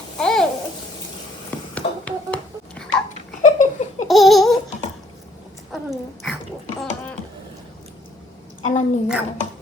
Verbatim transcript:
Alam niya.